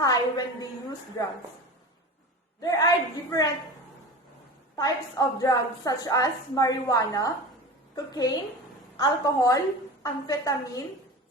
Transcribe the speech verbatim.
high when they use drugs. There are different types of drugs such as marijuana, cocaine, alcohol, amphetamine,